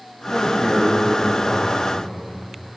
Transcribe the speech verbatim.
Io non ne parlo.